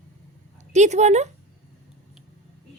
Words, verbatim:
teeth বলো,